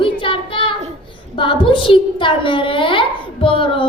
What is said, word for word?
विचारता बाबू शिकता ना रे बरो